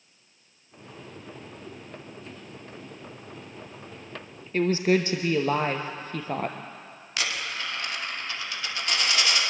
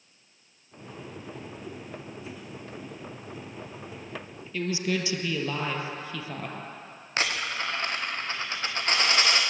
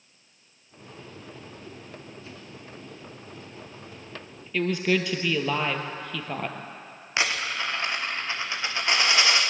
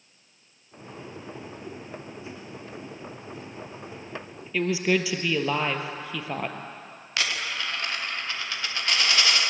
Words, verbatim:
It was good to be alive, he thought.